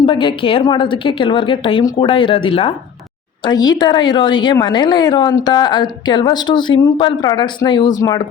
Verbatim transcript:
ಬಗ್ಗೆ ಕೇರ್ ಮಾಡೋದಕ್ಕೆ ಕೆಲವರಿಗೆ ಟೈಮ್ ಕೂಡ ಇರೋದಿಲ್ಲ. ಈ ಥರ ಇರೋರಿಗೆ ಮನೆಯಲ್ಲೇ ಇರೋವಂಥ ಕೆಲವಷ್ಟು ಸಿಂಪಲ್ ಪ್ರಾಡಕ್ಟ್ಸ್ನ ಯೂಸ್ ಮಾಡ್ಕೊಂಡು